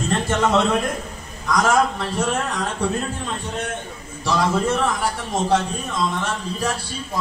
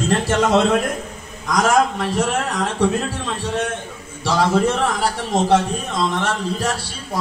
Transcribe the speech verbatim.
দিনানকেল্লাম হওয়ার বাদে আরা মানুষের আরা কমিউনিটির মানুষের দলাগড়িওর আর একটা মৌকা দিয়ে ওনারা লিডারশিপ